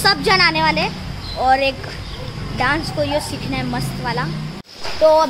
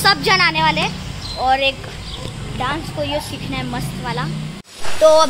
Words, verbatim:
सब जन आने वाले और एक डांस को ये सीखना है मस्त वाला। तो